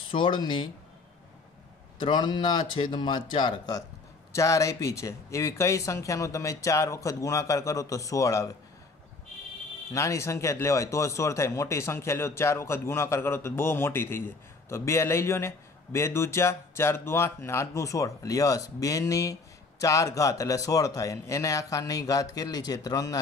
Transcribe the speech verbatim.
સોળ ની ત્રણના છેદમાં ચાર ઘાત ચાર આપી છે એવી કઈ સંખ્યાનો તમે ચાર વખત ગુણાકાર કરો તો સોળ આવે? નાની સંખ્યા જ લેવાય તો જ સોળ થાય. મોટી સંખ્યા લો ચાર વખત ગુણાકાર કરો તો બહુ મોટી થઈ જાય. તો બે લઈ લ્યો ને, બે દુ ચાર, ચાર દુ આઠ ને આઠનું સોળ એટલે યસ બેની ચાર ઘાત એટલે સોળ થાય. એને આખાની ઘાત કેટલી છે? ત્રણના